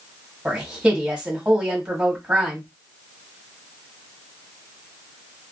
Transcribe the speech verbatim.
for a hideous and wholly unprovoked crime.